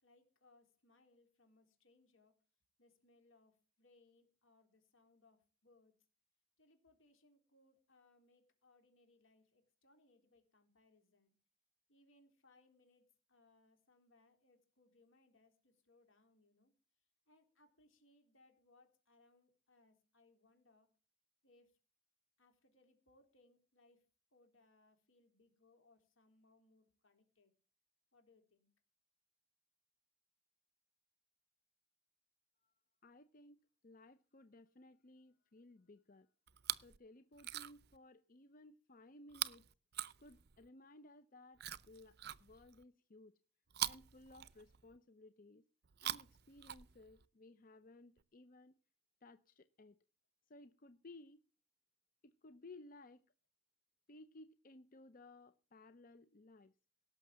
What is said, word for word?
like a smile from a stranger, the smell of rain, or the sound of birds. Teleportation could uh, make ordinary life extraordinary by comparison. Even five minutes uh, somewhere else could remind us to slow down, you know, and appreciate that what's around us. I wonder if after teleporting, life would uh, feel bigger or somehow more connected. What do you think? I think life could definitely feel bigger. So, teleporting for even five minutes could remind us that the world is huge and full of responsibilities and experiences we haven't even touched yet. So, it could be it could be like peeking into the parallel lives.